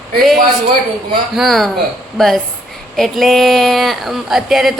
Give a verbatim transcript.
એક વાત હોય ટૂંકમાં. હા બસ એટલે અત્યારે